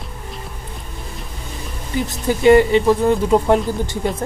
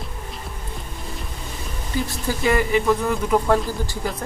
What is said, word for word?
Tips থেকে এই পর্যন্ত দুটো ফাইল কিন্তু ঠিক আছে।